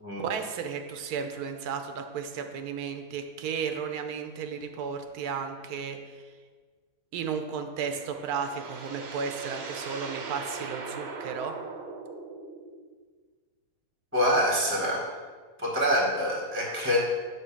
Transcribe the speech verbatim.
Può Mh. essere che tu sia influenzato da questi avvenimenti e che erroneamente li riporti anche in un contesto pratico, come può essere anche solo mi passi lo zucchero? Può essere, potrebbe, è che